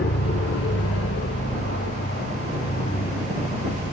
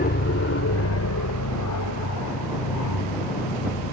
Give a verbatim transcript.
(no speech)